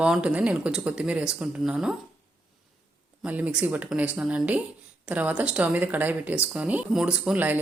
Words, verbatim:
బాగుంటుందని నేను కొంచెం కొత్తిమీర వేసుకుంటున్నాను. మళ్ళీ మిక్సీ పట్టుకుని వేసినానండి. తర్వాత స్టవ్ మీద కడాయి పెట్టేసుకొని మూడు స్పూన్లు ఆయిల్